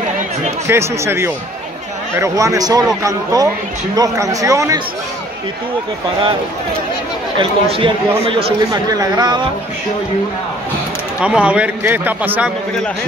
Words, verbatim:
qué sucedió. Pero Juanes solo cantó dos canciones y tuvo que parar el concierto. Déjame yo subirme aquí en la grada. Vamos a ver qué está pasando. Mire la gente.